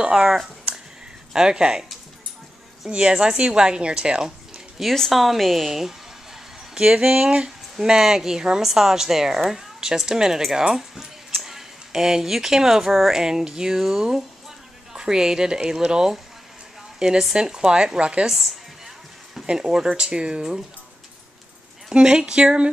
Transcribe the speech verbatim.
Are okay. Yes, I see you wagging your tail. You saw me giving Maggie her massage there just a minute ago, and you came over and you created a little innocent, quiet ruckus in order to make your